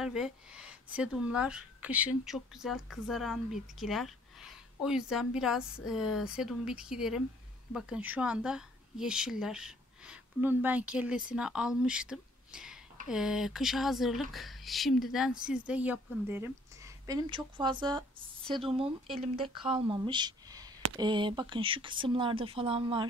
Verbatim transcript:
ve sedumlar kışın çok güzel kızaran bitkiler. O yüzden biraz e, sedum bitkilerim bakın şu anda yeşiller. Bunun ben kellesini almıştım. E, kışa hazırlık şimdiden siz de yapın derim. Benim çok fazla sedumum elimde kalmamış. E, bakın şu kısımlarda falan var.